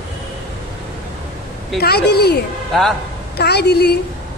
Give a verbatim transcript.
काय दिली? काय दिली?